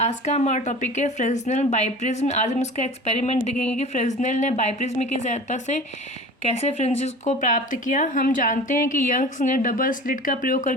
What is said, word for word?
आज का हमारा टॉपिक है फ्रेस्नेल बाइप्रिज्म। आज हम इसका एक्सपेरिमेंट देखेंगे कि फ्रेस्नेल ने बाइप्रिज्म की सहायता से कैसे फ्रिंजेस को प्राप्त किया। हम जानते हैं कि यंग्स ने डबल स्लिट का प्रयोग कर